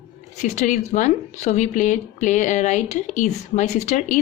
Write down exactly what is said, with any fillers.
Sister is one, so we play play uh, write is. My sister is